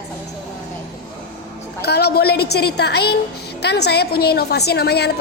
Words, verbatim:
Kalau boleh diceritain, kan saya punya inovasi namanya